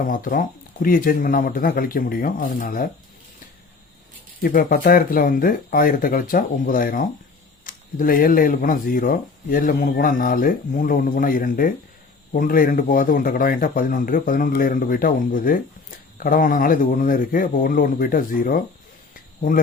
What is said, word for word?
மாத்திரம் குறியை சேஞ்ச் பண்ணால் மட்டும்தான் கழிக்க முடியும். அதனால இப்போ பத்தாயிரத்தில் வந்து ஆயிரத்தை கழிச்சா ஒன்பதாயிரம். இதில் ஏழில் ஏழு போனால் ஜீரோ, ஏழில் மூணு போனால் நாலு, மூணில் ஒன்று போனால் இரண்டு, ஒன்றில் இரண்டு போகாது, ஒன்றை கடன் வாங்கிட்டால் பதினொன்று, பதினொன்றில் இரண்டு போயிட்டால் ஒன்பது, கடன் வாங்கினாலும் இது ஒன்று தான் இருக்குது. அப்போ ஒன்றில் ஒன்று போயிட்டால் ஜீரோ, ஒன்றில்